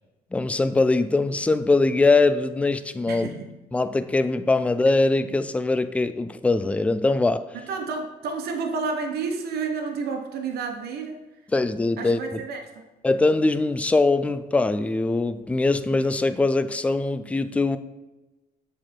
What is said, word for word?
Estamos sempre a, estamos sempre a ligar nestes moldes. Malta quer vir para a Madeira e quer saber o que, o que fazer. Então vá. Então, estão sempre a falar bem disso e eu ainda não tive a oportunidade de ir. Tens de ir, Acho que tens vai de ser ir. desta. Então diz-me só, pá, eu conheço-te, mas não sei quais é que são aqui o teu